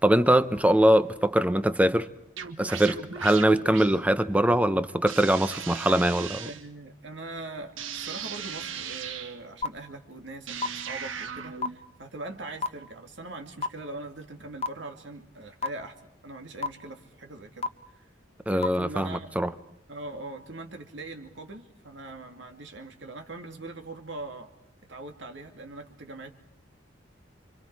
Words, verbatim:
طب انت ان شاء الله بتفكر لما انت تسافر، سافرت، هل ناوي تكمل حياتك بره ولا بتفكر ترجع مصر في مرحله ما ولا؟ آه، انا الصراحه برضو مصر، آه، عشان اهلك وناسك واصحابك وكده، فهتبقى انت عايز ترجع. بس انا ما عنديش مشكله لو انا فضلت مكمل بره علشان آه، حياه احسن. انا ما عنديش اي مشكله في حاجه زي كده. آه، طول أه ما فاهمك انا بصراحه. اه اه طول ما انت بتلاقي المقابل، فانا ما ما عنديش اي مشكله. انا كمان بالنسبه لي الغربه اتعودت عليها، لان انا كنت جامعتي